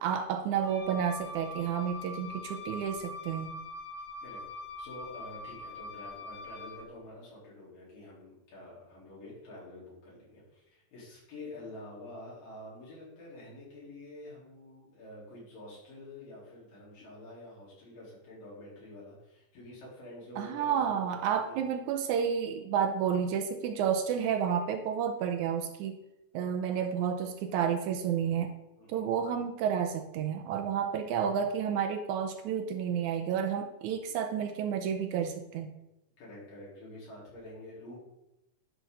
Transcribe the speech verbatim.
आ, अपना वो बना सकता है कि हाँ हम इतने दिन की छुट्टी ले सकते हैं। करेक्ट। सो ठीक है, तो ट्रैवल ट्रैवल का तो हमारा सॉर्टेड हो गया कि हम क्या हम लोग एक ट्रैवलर बुक कर लेंगे। इसके अलावा अ, मुझे लगता है रहने के लिए हम अ, कोई हॉस्टल या फिर धर्मशाला या हॉस्टल कर सकते हैं, डॉर्मेट्री वाला। क्योंकि सब फ्रेंड्स लोग हैं तो सब हाँ आपने डॉर्मेट्री। बिल्कुल सही बात बोली, जैसे कि जॉस्टल है वहां पे बहुत बढ़िया उसकी, अ, मैंने बहुत उसकी तारीफें सुनी है। तो वो हम करा सकते हैं, और वहां पर क्या होगा कि हमारी कॉस्ट भी उतनी नहीं आएगी और हम एक साथ मिलके मजे भी कर सकते हैं। करेक्ट करेक्ट, क्योंकि साथ में रहेंगे रूम